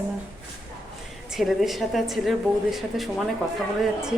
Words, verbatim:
ছেলেদের সাথে আর ছেলের বউদের সাথে সমানে কথা বলে যাচ্ছি।